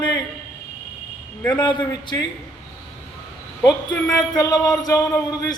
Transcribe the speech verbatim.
నినాదం ఇచ్చి పొద్దున్నే తెల్లవారుజామున ఉరిదీసి